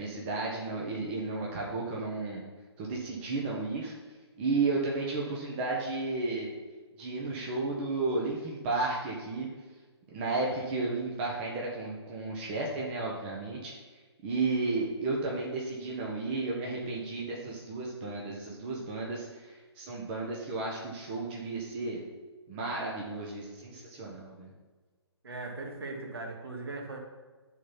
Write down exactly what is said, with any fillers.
universidade não- e, e não acabou que eu não que eu decidi não ir. E eu também tive a oportunidade de, de ir no show do Linkin Park aqui, na época que o Linkin Park ainda era com, com o Chester, né, obviamente. E eu também decidi não ir, e eu me arrependi dessas duas bandas. Essas duas bandas são bandas que eu acho que o show devia ser maravilhoso, devia ser sensacional, velho. É, perfeito, cara. Inclusive, é, foi